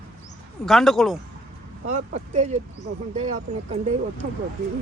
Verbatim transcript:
ਗੰਢ ਕੋਲੋਂ ਆ ਪੱਤੇ ਜੇ ਹੁੰਦੇ ਆਪਣੇ ਕੰਡੇ ਉੱਥੋਂ ਪੁੱਟਦੀ